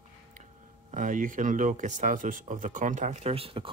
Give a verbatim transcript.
Uh, you can look at status of the contactors. The